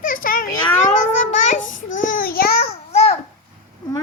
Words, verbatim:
Arkadaşlar videomuza başlayalım.